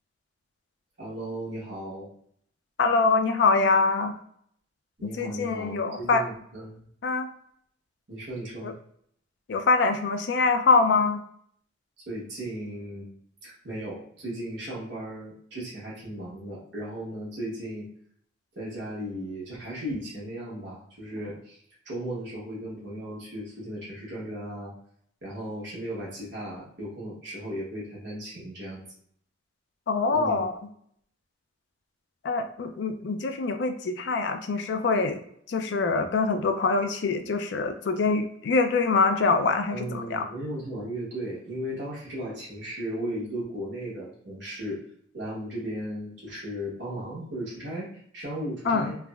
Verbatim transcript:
Hello，你好，Hello，你好呀，你最你好，你近好，最近有发，嗯，嗯，你说你说，有有发展什么新爱好吗？最近没有，最近上班儿之前还挺忙的，然后呢，最近在家里就还是以前那样吧，就是周末的时候会跟朋友去附近的城市转转啊，然后身边有把吉他，有空的时候也会弹弹琴这样子。那你呢？哦，呃，你你你就是你会吉他呀？平时会就是跟很多朋友一起就是组建乐队吗？这样玩还是怎么样？嗯，没有这把乐队，因为当时这把琴是我有一个国内的同事来我们这边就是帮忙或者出差，商务出差，嗯